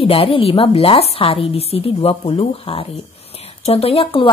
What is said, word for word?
dari lima belas hari, di sini dua puluh hari. Contohnya keluar